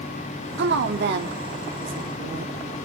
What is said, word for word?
Come on then.